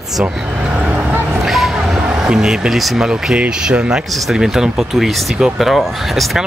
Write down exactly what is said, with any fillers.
Quindi bellissima location, anche se sta diventando un po' turistico, però è strano